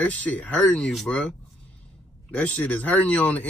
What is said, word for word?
That shit hurting you, bro. That shit is hurting you on the